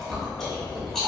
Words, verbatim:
(no speech)